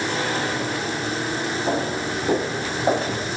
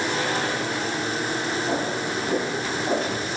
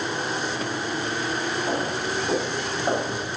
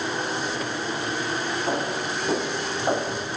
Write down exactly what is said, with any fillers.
(no speech)